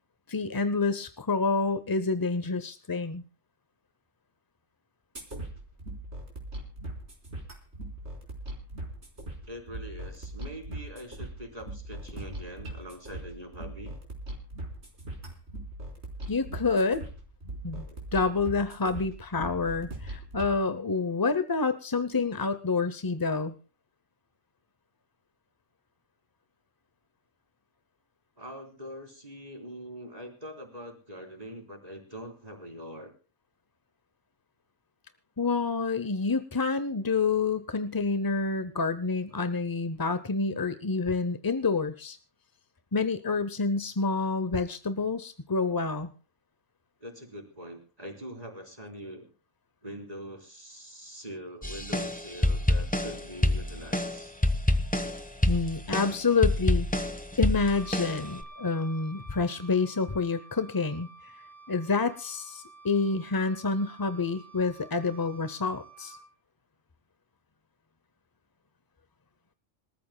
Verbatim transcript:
The endless scroll is a dangerous thing. It really is. Maybe I should pick up sketching again alongside a new hobby. You could double the hobby power. Uh, what about something outdoorsy though? Outdoorsy, mm, I thought about gardening, but I don't have a yard. Well, you can do container gardening on a balcony or even indoors. Many herbs and small vegetables grow well. That's a good point. I do have a sunny windowsill windowsill that could be utilized. Mm, absolutely. Imagine um, fresh basil for your cooking. That's a hands on hobby with edible results.